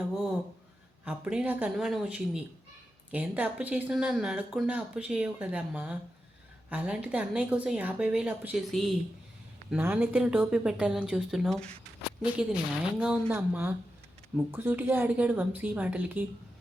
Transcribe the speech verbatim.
ఓ అప్పుడే నాకు అనుమానం వచ్చింది. ఎంత అప్పు చేసినా నన్ను అడగకుండా అప్పు చేయవు కదమ్మా. అలాంటిది అన్నయ్య కోసం యాభై వేలు అప్పు చేసి నా నెత్తిన టోపీ పెట్టాలని చూస్తున్నావు. నీకు ఇది న్యాయంగా ఉందా అమ్మా? ముక్కుసూటిగా అడిగాడు వంశీ మాటలకి.